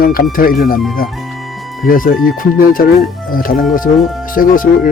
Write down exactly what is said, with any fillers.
감퇴가 일어납니다. 그래서 이 쿨면차를 다른 것으로 새 것으로